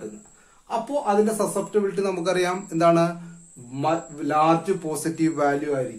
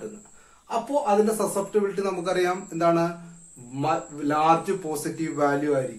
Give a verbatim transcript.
അപ്പോ അതിന്റെ സസെപ്റ്റബിലിറ്റി നമുക്കറിയാം എന്താണ്, ലാർജ് പോസിറ്റീവ് വാല്യൂ ആയിരിക്കും.